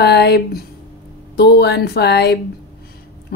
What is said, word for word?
five, two one five,